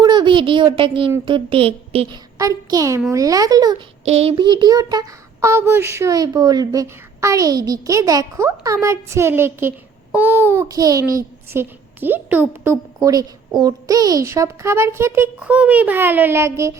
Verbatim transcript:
পুরো ভিডিওটা কিন্তু দেখবে। আর কেমন লাগলো এই ভিডিওটা অবশ্যই বলবে। আর এইদিকে দেখো আমার ছেলেকে, ও খেয়ে নিচ্ছে কি টুপ টুপ করে। ওর তো এইসব খাবার খেতে খুবই ভালো লাগে।